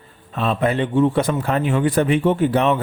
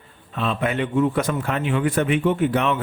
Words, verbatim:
हाँ, पहले गुरु कसम खानी होगी सभी को कि गांव